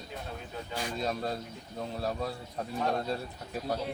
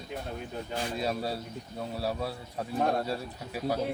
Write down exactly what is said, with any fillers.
আমরা জঙ্গল আবার স্বাধীন বাজারে থাকে পাখি।